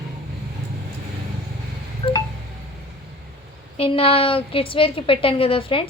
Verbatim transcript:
నిన్న కిడ్స్ వేర్కి పెట్టాను కదా ఫ్రెండ్స్,